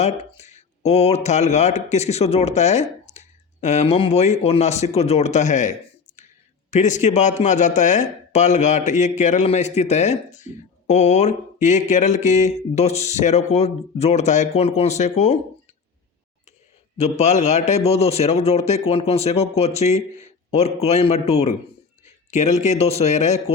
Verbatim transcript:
घाट, और थाल घाट किस किस को जोड़ता है, मुंबई और नासिक को जोड़ता है। फिर इसके बाद में आ जाता है पाल घाट, ये केरल में स्थित है और ये केरल के दो शहरों को जोड़ता है। कौन कौन से को, जो पाल घाट है वो दो शहरों को जोड़ते हैं। कौन कौन से को, कोच्चि और कोयम्बटूर। केरल के दो शहर है